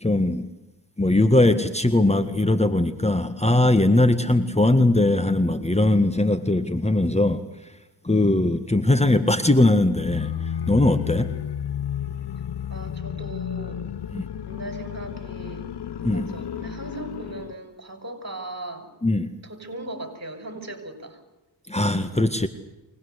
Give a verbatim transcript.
좀 뭐 육아에 지치고 막 이러다 보니까 아, 옛날이 참 좋았는데 하는 막 이런 생각들을 좀 하면서 그 좀 회상에 빠지곤 하는데 너는 어때? 아, 저도 옛날 생각이 나죠. 음, 근데 항상 보면은 과거가 음. 더 좋은 것 같아요, 현재보다. 아, 그렇지.